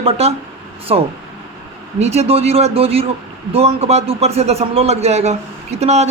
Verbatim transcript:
बटा सौ, नीचे दो जीरो है, दो जीरो दो अंक बाद ऊपर से दशमलव लग जाएगा, कितना आ